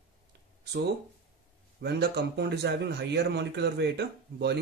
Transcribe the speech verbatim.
So when the compound is having higher molecular weight, boiling